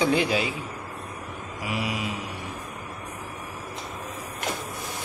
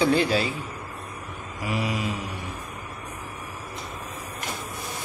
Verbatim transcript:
ले जाएगी।